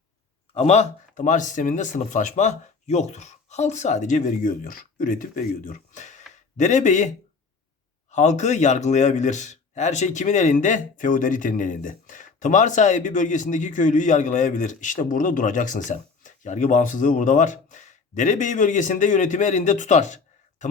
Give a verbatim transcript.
Ama damar sisteminde sınıflaşma yoktur. Halk sadece vergi ödüyor. Üretip vergi ödüyor. Derebeyi halkı yargılayabilir. Her şey kimin elinde? Feodalitenin elinde. Tımar sahibi bölgesindeki köylüyü yargılayabilir. İşte burada duracaksın sen. Yargı bağımsızlığı burada var. Derebeyi bölgesinde yönetimi elinde tutar.